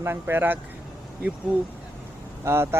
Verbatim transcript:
ng Perak, Ipu, uh,